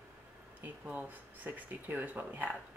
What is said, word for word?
equals sixty-two is what we have.